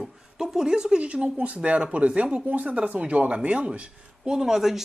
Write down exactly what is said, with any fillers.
Então por isso que a gente não considera, por exemplo, concentração de O H menos quando nós